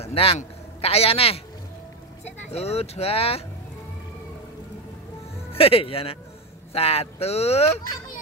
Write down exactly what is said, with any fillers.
Nang, kaya nih. Udah. Hei, ya nah. Satu.